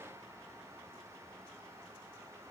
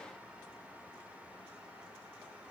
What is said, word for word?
(no speech)